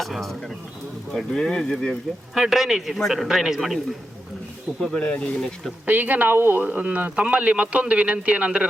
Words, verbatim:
Drainage ಇದೆ ಅದಕ್ಕೆ? ಹಾಂ, ಡ್ರೈನೇಜ್ ಇದೆ ಸರ್, ಡ್ರೈನೇಜ್ ಮಾಡಿದ್ವಿ. ಉಪ ಬೆಳೆಯಾಗಿ ಈಗ ನೆಕ್ಸ್ಟ್ ಈಗ ನಾವು ತಮ್ಮಲ್ಲಿ ಮತ್ತೊಂದು ವಿನಂತಿ ಏನಂದ್ರೆ,